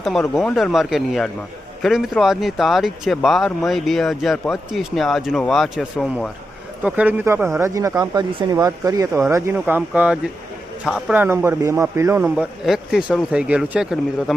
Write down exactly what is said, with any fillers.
તમારું ગોંડલ માર્કેટની યાર્ડમાં ખેડૂત મિત્રો આજની તારીખ છે બાર મઈ બે હજાર પચીસ ને આજનો વાર છે સોમવાર। તો ખેડૂત મિત્રો આપણે હરાજીના કામકાજ વિશેની વાત કરીએ તો હરાજીનું કામકાજ છાપરા નંબર બેમાં પીલો નંબર એકથી શરૂ થઈ ગયેલું છે ખેડૂત મિત્રો।